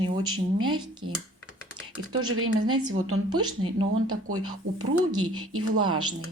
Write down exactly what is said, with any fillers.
и очень мягкий. И в то же время, знаете, вот он пышный, но он такой упругий и влажный.